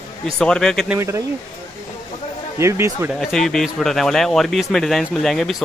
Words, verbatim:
ये सौ रुपये का कितने मीटर है ये ये भी बीस फुट है। अच्छा ये बीस फुट रहने वाला है और भी इसमें डिजाइन मिल जाएंगे। अभी